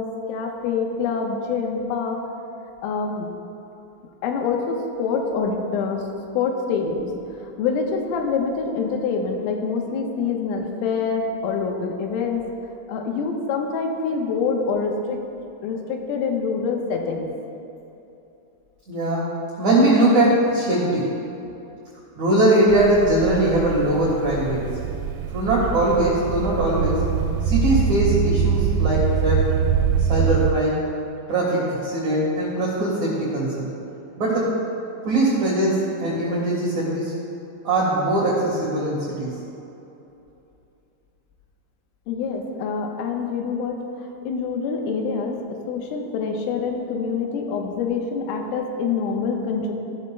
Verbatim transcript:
cafe, club, gym, park, um, and also sports or uh, sports stadiums. Villages have limited entertainment, like mostly seasonal fare or local events. Uh, youth sometimes feel bored or restrict, restricted in rural settings. Yeah. When we look at safety, rural areas generally have a lower crime rates. So not always, though not always, cities face issues like theft, cybercrime, traffic accident, and personal safety concern. But the police presence and emergency service are more accessible in cities. Yes, uh, and you know what? In rural areas, social pressure and community observation act as a normal control.